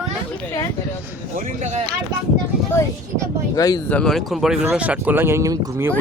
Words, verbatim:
guys আমি অনেকক্ষণ পরে ভিডিওটা স্টার্ট করলাম, আমি ঘুমিয়ে